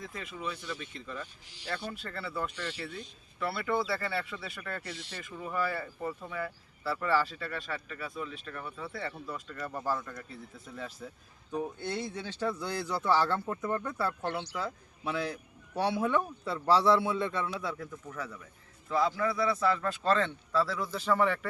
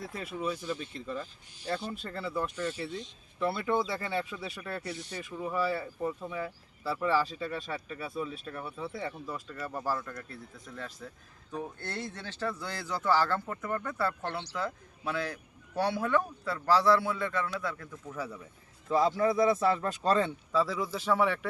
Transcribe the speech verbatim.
থেকে শুরু হয়েছিল বিক্রি করা, এখন সেখানে দশ টাকা কেজি। টমেটো দেখেন একশো দেড়শো টাকা কেজি থেকে শুরু হয় প্রথমে, তারপরে আশি টাকা ষাট টাকা চল্লিশ টাকা হতে হতে এখন দশ টাকা বা বারো টাকা কেজিতে চলে আসছে। তো এই জিনিসটা যত আগাম করতে পারবে তার ফলনটা মানে কম হলেও তার বাজার মূল্যের কারণে তার কিন্তু পোষা যাবে। তো আপনারা যারা চাষবাস করেন তাদের উদ্দেশ্যে আমার একটা